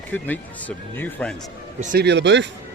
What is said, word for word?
Could meet some new friends. With Sylvia LeBouf,